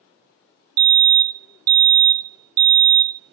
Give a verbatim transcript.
(no speech)